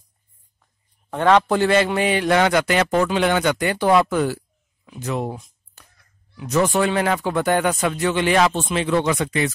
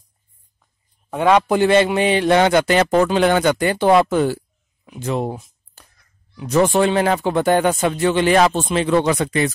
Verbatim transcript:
अगर आप poly bag में लगाना चाहते हैं या पॉट में लगाना चाहते हैं तो आप जो जो सॉइल मैंने आपको बताया था सब्जियों के लिए, आप उसमें ग्रो कर सकते हैं।